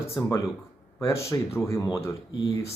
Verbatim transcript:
Цимбалюк, перший і другий модуль. І